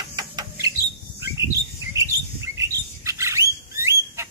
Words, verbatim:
(no speech)